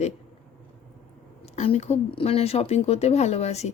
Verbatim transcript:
আমি খুব মানে শপিং করতে ভালোবাসি।